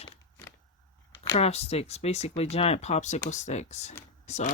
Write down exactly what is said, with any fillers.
craft sticks, basically giant popsicle sticks. So